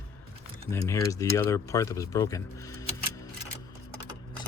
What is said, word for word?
And then here's the other part that was broken.